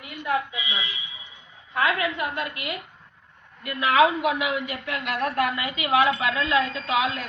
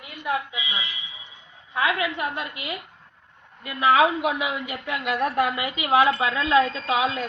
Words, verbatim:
నీళ్ళు తాగుతున్నాను. Hi friends అందరికి, నిన్న ఆవును కొన్నామని చెప్పాం కదా, దాన్ని అయితే ఇవాళ బర్రెల్లో అయితే తోలలేదు.